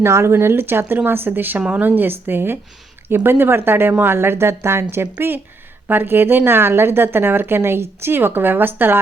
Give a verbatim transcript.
నాలుగు నెలలు చాతుర్మాస దీక్ష మౌనం చేస్తే ఇబ్బంది పడతాడేమో అల్లరిదత్త అని చెప్పి వారికి ఏదైనా అల్లరిదత్తను ఎవరికైనా ఇచ్చి ఒక వ్యవస్థ